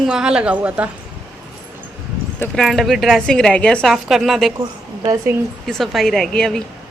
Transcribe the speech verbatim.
वहाँ लगा हुआ था। तो फ्रेंड अभी ड्रेसिंग रह गया साफ़ करना, देखो ड्रेसिंग की सफाई रह गई अभी।